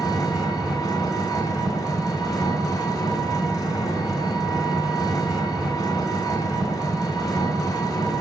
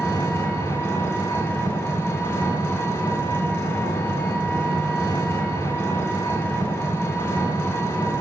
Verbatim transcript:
(no speech)